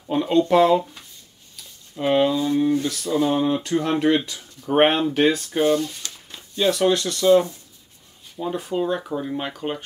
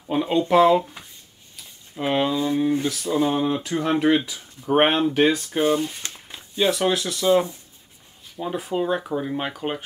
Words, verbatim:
on Opal. Um, this on a, on a two hundred gram disc. Um, yeah, so this is a wonderful record in my collection.